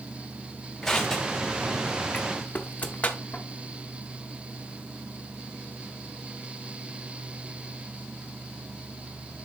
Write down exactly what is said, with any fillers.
(no speech)